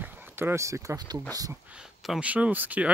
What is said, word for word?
к трассе, к автобусу. Там Шиловский.